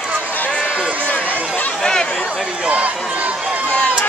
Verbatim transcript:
Maybe, maybe yours.